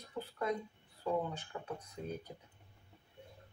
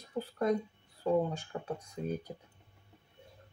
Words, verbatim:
Пускай солнышко подсветит.